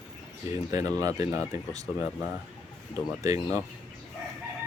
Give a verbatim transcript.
Hihintay na lang natin na ating customer na dumating, no?